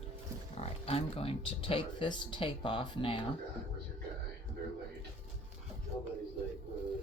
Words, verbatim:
All right, I'm going to take this tape off now.